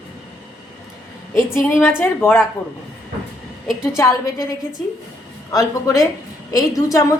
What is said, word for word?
এই চিংড়ি মাছের বড়া করব। একটু চাল বেটে রেখেছি অল্প করে, এই দু চামচ